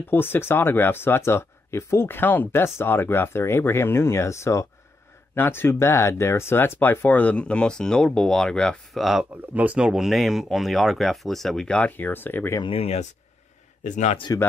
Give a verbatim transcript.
pulled six autographs, so that's a, a full count best autograph there, Abraham Nunez, so not too bad there. So that's by far the, the most notable autograph, uh, most notable name on the autograph list that we got here, so Abraham Nunez is not too bad.